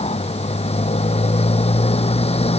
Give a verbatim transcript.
(no speech)